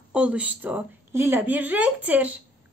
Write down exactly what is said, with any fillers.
oluştu. Lila bir renktir.